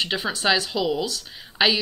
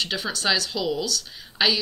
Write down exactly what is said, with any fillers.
different size holes. I